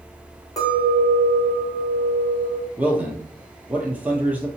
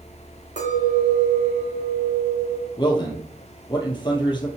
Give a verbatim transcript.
Well then, what in thunder is that?